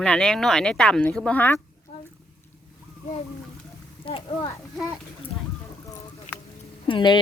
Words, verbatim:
หลานแรงหน่อยในต่ำนี่คือบ่ฮักเลย